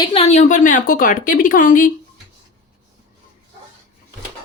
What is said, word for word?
एक नान यहाँ पर मैं आपको काट के भी दिखाऊंगी।